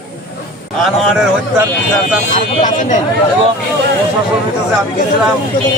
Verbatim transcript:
আনোয়ারের হত্যার বিচার চাচ্ছি এবং প্রশাসনের কাছে আমি গেছিলাম